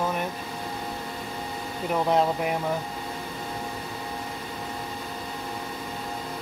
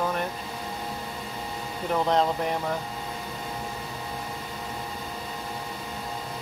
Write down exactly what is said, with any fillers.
on it. Good old Alabama.